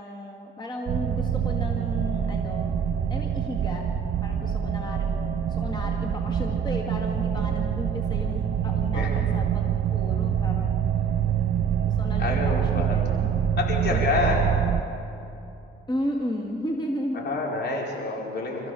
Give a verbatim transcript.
Uh, parang gusto ko ng ano, I mean, ihiga. Parang gusto ko na nga rin, gusto ko na nga rin yung bakasyon to eh. Parang hindi pa nga nag-umpisa yung taon natin sa pagpuro. Parang gusto ko na rin yung bakasyon. Ah, teacher ka? Mm-mm. Ah, nice. Oh, galing.